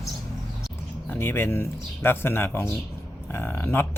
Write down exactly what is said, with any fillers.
อันนี้เป็นลักษณะของน็อต